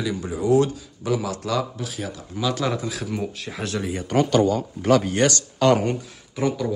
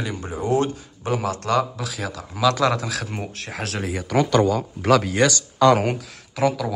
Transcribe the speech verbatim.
بالعود بالماطله بالخياطه. الماطله راه تنخدموا شي حاجه اللي هي ثلاثة وثلاثين بلا بياس اروند ثلاثة وثلاثين